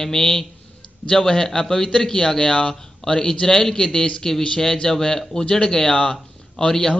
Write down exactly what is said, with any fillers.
में जब वह अपवित्र किया गया और इजराइल के देश के विषय जब वह उजड़ गया और यहूदा